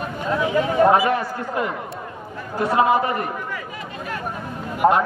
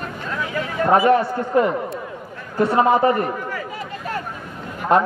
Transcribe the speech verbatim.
राजेश किसको? कृष्ण माता जी।